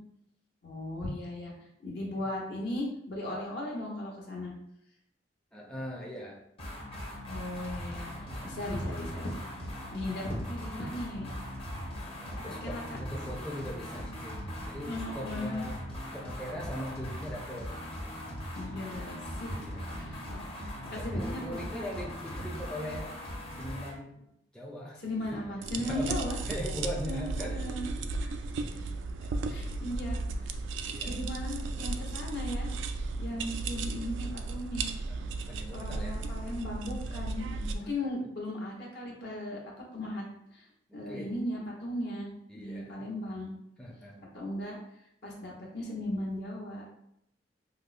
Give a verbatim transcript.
Oh, iya ya. Jadi buat ini beli oleh-oleh dong kalau ke sana. Heeh, iya. Oh, iya ya. Bisa, bisa, bisa. Nih, dapetnya di mana nih? Terus kan foto-foto juga bisa. Jadi stoknya ke kamera sama kulitnya dapet. Iya sih. Kasih banyak kulitnya yang dibikin oleh seniman Jawa. Seniman apa? Seniman Jawa. Kayak buahnya. Iya. Gimana yang ke sana ya? Yang di ini patunnya. Palembang bukan. Mungkin belum ada kali pe, apa pemahat ininya patungnya di Palembang. Atau enggak pas dapatnya seniman Jawa.